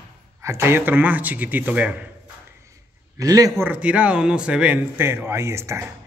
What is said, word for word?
Aquí hay otro más chiquitito, vean. Lejos retirado no se ven, pero ahí está.